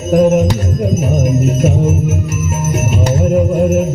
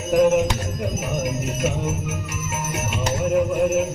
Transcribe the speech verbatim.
तरंग मालिका भावर वर